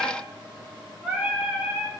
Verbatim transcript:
(no speech)